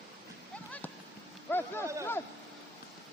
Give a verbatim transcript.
Press, press, press.